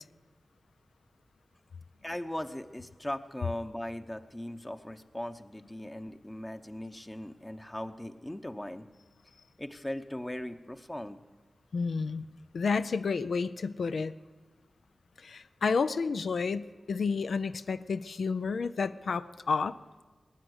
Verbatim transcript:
I was struck uh, by the themes of responsibility and imagination and how they intertwine. It felt very profound. Hmm, that's a great way to put it. I also enjoyed the unexpected humor that popped up.